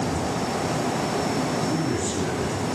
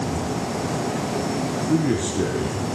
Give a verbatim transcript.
Understood.